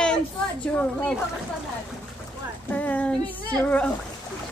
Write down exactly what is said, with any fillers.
And stroke. And stroke.